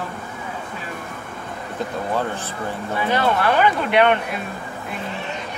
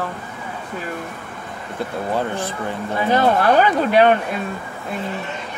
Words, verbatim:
To look at the water spraying. I know. I want to go down and and.